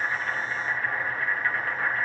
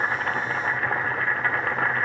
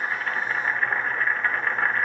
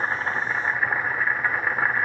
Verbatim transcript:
(no speech)